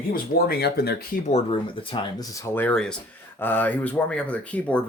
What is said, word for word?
he was warming up in their keyboard room at the time. This is hilarious. Uh, he was warming up in their keyboard